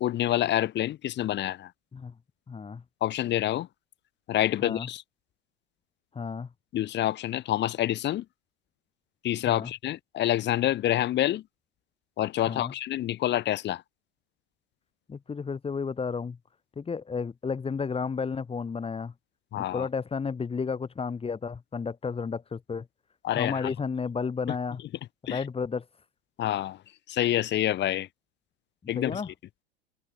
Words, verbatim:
उड़ने वाला एयरप्लेन किसने बनाया था? हाँ ऑप्शन दे रहा हूँ। राइट हाँ ब्रदर्स। हाँ दूसरा ऑप्शन है थॉमस एडिसन। तीसरा हाँ ऑप्शन है अलेक्जेंडर ग्रैहम बेल। और चौथा हाँ। ऑप्शन है निकोला टेस्ला। एक तुझे फिर से वही बता रहा हूँ। ठीक है, अलेक्जेंडर ग्राम बेल ने फोन बनाया। निकोला हाँ। टेस्ला ने बिजली का कुछ काम किया था, कंडक्टर्स कंडक्टर्स पे। अरे थॉमस हाँ। एडिसन ने बल्ब बनाया। Wright brothers. हाँ सही है, सही है भाई, सही एकदम है ना? सही है।